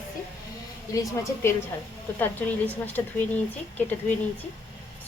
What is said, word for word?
ইলিশ মাছের তেল ঝাল। তো তার জন্য ইলিশ মাছটা ধুয়ে নিয়েছি, কেটে ধুয়ে নিয়েছি।